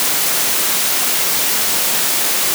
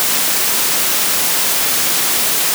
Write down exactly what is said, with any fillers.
(no speech)